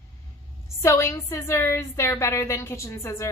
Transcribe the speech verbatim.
sewing scissors, they're better than kitchen scissors.